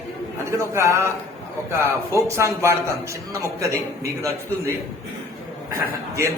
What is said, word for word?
అందుకని ఒక ఒక ఫోక్ సాంగ్ పాడతాను, చిన్న మొక్కది, మీకు నచ్చుతుంది.